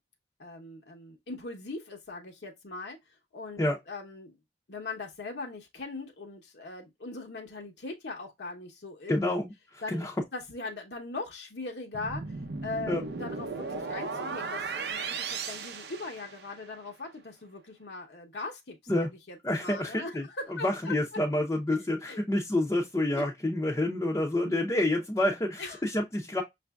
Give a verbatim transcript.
ähm, ähm, impulsiv ist, sage ich jetzt mal. Und, Ja. ähm, wenn man das selber nicht kennt und, äh, unsere Mentalität ja auch gar nicht so ist, Genau, dann ist genau. das ja d dann noch schwieriger, äh, Ja. da drauf wirklich einzugehen, dass im Endeffekt dein Gegenüber ja gerade da drauf wartet, dass du wirklich mal, äh, Gas gibst, Ja, sage ich jetzt mal, ne? richtig. Und machen jetzt da mal so 'n bisschen. Nicht so sagst so: „Ja, kriegen wir hin“ oder so. Ne, ne, jetzt mal ich habe dich grad